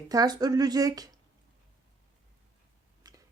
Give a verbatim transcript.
ters örülecek.